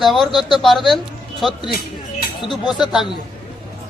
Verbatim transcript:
ব্যবহার করতে পারবেন ছত্রিশ শুধু বসে থাকলে।